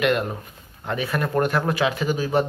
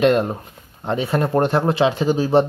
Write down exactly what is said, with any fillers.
কেটে গেল, আর এখানে পড়ে থাকলো চার থেকে দুই বাদ